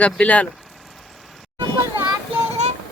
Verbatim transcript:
గబ్బిలాలు